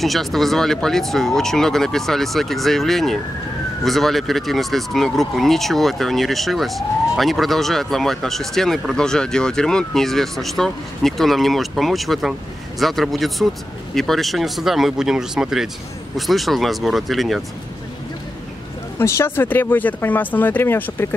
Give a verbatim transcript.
Очень часто вызывали полицию, очень много написали всяких заявлений, вызывали оперативную следственную группу, ничего этого не решилось. Они продолжают ломать наши стены, продолжают делать ремонт, неизвестно что, никто нам не может помочь в этом. Завтра будет суд, и по решению суда мы будем уже смотреть, услышал нас город или нет. Ну, сейчас вы требуете, я так понимаю, основное требование, чтобы прекратить.